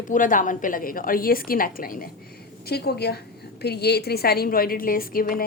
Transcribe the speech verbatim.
पूरा दामन पे लगेगा और ये इसकी नेकलाइन है। ठीक हो गया। फिर ये इतनी सारी एम्ब्रॉयडर्ड लेस गिवन है।